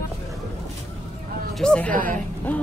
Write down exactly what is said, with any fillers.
Just say hi.